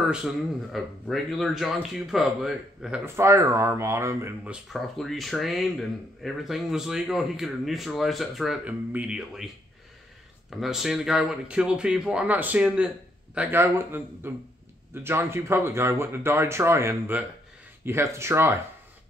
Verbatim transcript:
person, a regular John Q. Public, that had a firearm on him and was properly trained and everything was legal, he could have neutralized that threat immediately. I'm not saying the guy wouldn't have killed people. I'm not saying that that guy wouldn't have, the, the John Q. Public guy wouldn't have died trying, but you have to try.